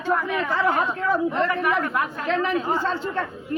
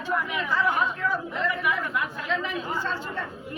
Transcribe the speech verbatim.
તારો હાથ કેળો હું